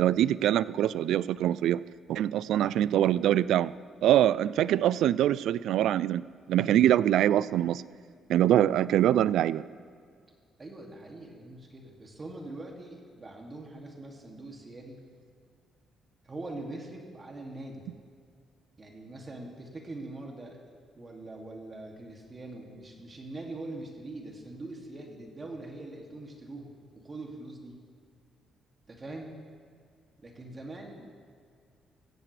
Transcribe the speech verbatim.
لما تيجي تتكلم في كره سعوديه قصاد كره مصريه هو جامد اصلا عشان يطور الدوري بتاعه. اه انت فاكر اصلا الدوري السعودي كان عباره عن ايه زمان؟ لما كانوا يجي ياخدوا اللعيبه اصلا من مصر كانوا بياخدوا كانوا بياخدوا عن اللعيبه. ايوه ده حقيقي، ايه المشكله؟ بس هم دلوقتي بقى عندهم حاجه اسمها الصندوق السيادي، هو اللي بيصرف على النادي. يعني مثلا تفتكر نيمار ده ولا ولا كريستيانو، مش مش النادي هو اللي مشتريه، ده الصندوق السيادي، ده الدوله هي اللي قالت لهم اشتروه وخدوا الفلوس دي. انت فاهم؟ لكن زمان